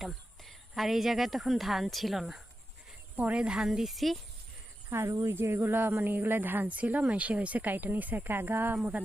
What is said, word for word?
দিতাম। আর এই জায়গায় তখন ধান ছিল না, পরে ধান দিছি। আর ওই যে এগুলো মানে এগুলো ধান ছিল, মাইসে হয়েছে কাইটা নিছে, কাগা মোরা